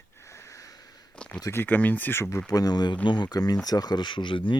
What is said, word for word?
Ось такі камінці, щоб ви поняли, одного камінця хорошо вже дні